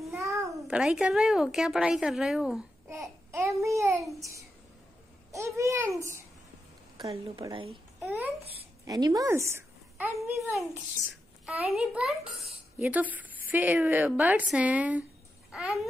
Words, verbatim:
no. पढ़ाई कर रहे हो? क्या पढ़ाई कर रहे हो? एवियंस। एवियंस। कर लो पढ़ाई। एनिमल्स। एनिमल्स। एनिमल्स। ये तो बर्ड्स हैं।